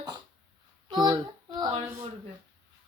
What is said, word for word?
পরে পড়বে